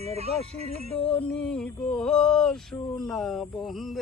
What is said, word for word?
বাঁশির ধ্বনি গো শোনা বন্ধে।